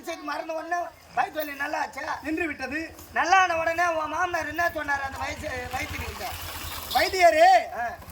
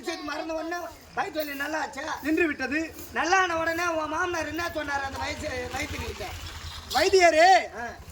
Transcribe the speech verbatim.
மறந்த உடனே வயிற்று வலி நல்லா ஆச்சா நின்று விட்டது. நல்லா ஆன உடனே உன் மாமனார் என்ன சொன்னார் அந்த வயசு வயிற்றுக்கிட்ட? வைத்தியரே